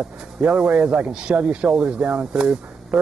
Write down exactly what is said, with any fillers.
The other way is I can shove your shoulders down and through.